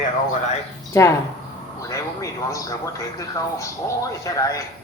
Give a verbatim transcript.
เอาก็ได้จ้าผู้ใดบ่มีดวงก็บ่ถือคือเขาโอ้ยเสียดาย